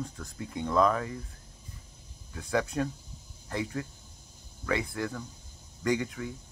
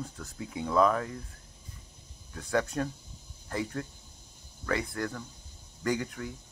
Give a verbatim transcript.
to speaking lies, deception, hatred, racism, bigotry,